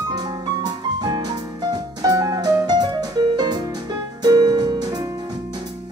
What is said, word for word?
(no speech)